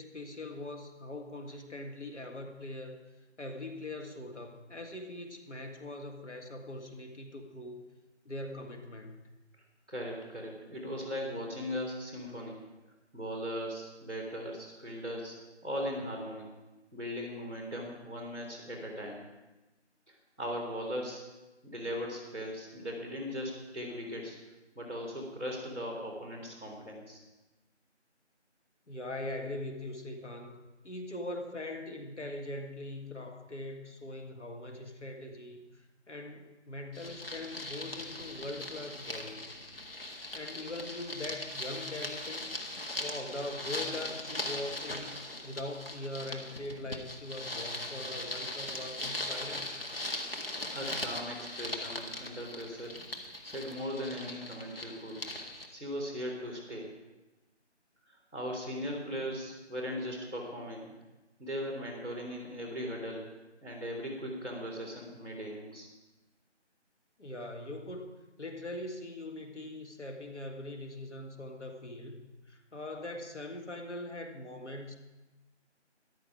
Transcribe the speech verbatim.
Special was how consistently every player, every player showed up, as if each match was a fresh opportunity to prove their commitment. Correct, correct. It was like watching a symphony. Bowlers, batters, fielders, all in harmony, building momentum one match at a time. Our bowlers delivered spells that didn't just take wickets but also crushed the opponent's confidence. Yeah, I agree with you, Srikant. Each over felt intelligently crafted, showing how much strategy and mental strength goes into world-class bowling. And even with that young captain, wow, the way that she walked in without fear and played like she was born for the World Cup was inspiring. Her calm expression under pressure said more than any commentary could. She was here to stay. Our senior players weren't just performing, they were mentoring in every huddle and every quick conversation made innings. Yeah, you could literally see unity shaping every decisions on the field. Uh, that semi-final had moments